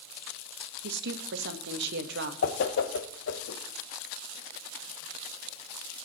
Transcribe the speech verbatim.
He stooped for something she had dropped.